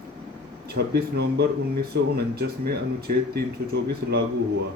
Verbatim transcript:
छब्बीस नवंबर उन्नीस सौ उनचास में अनुच्छेद तीन सौ चौबीस लागू हुआ।